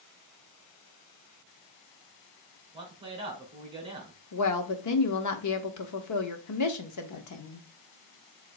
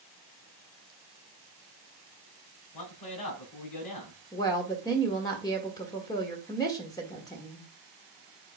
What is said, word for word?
Want to play it out before we go down. Well, but then you will not be able to fulfill your commission, said D'Artagnan.